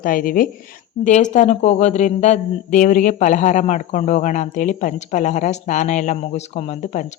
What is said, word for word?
ಹೋಗ್ತಾ ಇದ್ದೀವಿ. ದೇವಸ್ಥಾನಕ್ಕೆ ಹೋಗೋದ್ರಿಂದ ದೇವರಿಗೆ ಫಲಹಾರ ಮಾಡ್ಕೊಂಡು ಹೋಗೋಣ ಅಂತೇಳಿ ಪಂಚ ಫಲಹಾರ ಸ್ನಾನ ಎಲ್ಲ ಮುಗಿಸ್ಕೊಂಬಂದು ಪಂಚ